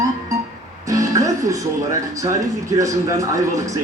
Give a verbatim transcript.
Kayfus olarak Salihli kirasından Ayvalık